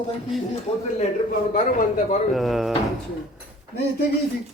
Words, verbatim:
ਉੱਥੇ ਲੈਟਰ ਪਾਉਣ ਬਾਹਰੋਂ ਬੰਦ ਹੈ ਬਾਹਰੋਂ ਨਹੀਂ ਇੱਥੇ ਗਈ ਸੀ